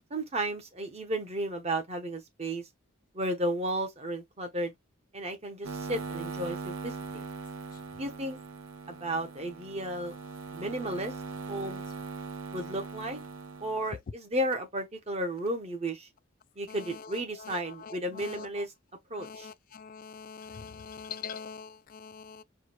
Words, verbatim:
Sometimes I even dream about having a space where the walls aren't cluttered and I can just sit and enjoy simplicity. Do you think about the ideal minimalist homes would look like? Or is there a particular room you wish you could redesign with a minimalist approach?